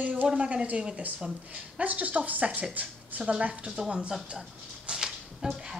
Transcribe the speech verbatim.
what am I going to do with this one? Let's just offset it to the left of the ones I've done. Okay.